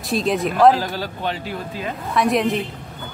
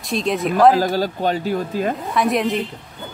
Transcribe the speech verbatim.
ठीक है जी। और अलग अलग क्वालिटी होती है। हाँ जी हाँ जी।